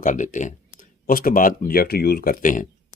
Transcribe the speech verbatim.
कर देते हैं। उसके बाद ऑब्जेक्ट यूज़ करते हैं।